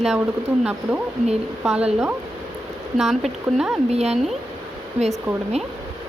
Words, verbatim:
ఇలా ఉడుకుతున్నప్పుడు నీళ్ళు పాలల్లో నానబెట్టుకున్న బియ్యాన్ని వేసుకోవడమే.